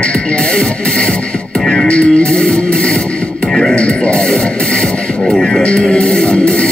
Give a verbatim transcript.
Grandfather, over.